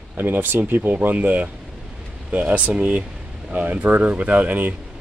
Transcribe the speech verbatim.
I mean, I've seen people run the, the S M E uh, inverter without any